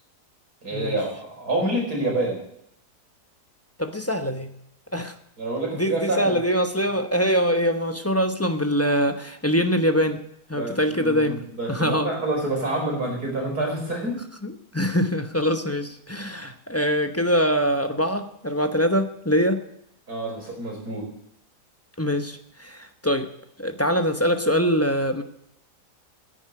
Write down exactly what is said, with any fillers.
آه، ماشي. عملة اليابان. طب دي سهلة دي. انا بقول لك دي الحاجة دي سهلة سهلة. دي، اصل هي هي هي مشهورة اصلا بال الين الياباني، هي بس بتتقال كده دايما. بس لا اه. خلاص يبقى صعب بعد كده، انت عارف السهل. خلاص ماشي. آه كده، أربعة أربعة تلاتة ليا. اه مظ- مظبوط. ماشي. طيب، تعالى نسألك سؤال. آه،